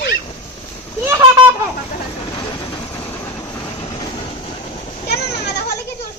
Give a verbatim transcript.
কেন না দাদা হলে কি চলছে